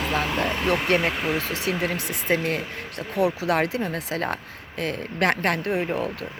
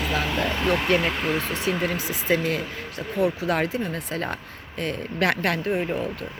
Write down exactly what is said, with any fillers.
Yok yemek borusu, sindirim sistemi, işte korkular değil mi mesela? E, ben, ben de öyle oldu.